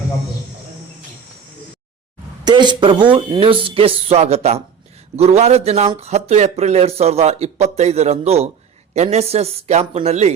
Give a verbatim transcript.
ತೇಜ್ ಪ್ರಭು ನ್ಯೂಸ್ಗೆ ಸ್ವಾಗತ. ಗುರುವಾರ ದಿನಾಂಕ ಹತ್ತು ಏಪ್ರಿಲ್ ಎರಡ್ ಸಾವಿರದ ಇಪ್ಪತ್ತೈದರಂದು ಎನ್ ಎಸ್ ಎಸ್ ಕ್ಯಾಂಪ್ನಲ್ಲಿ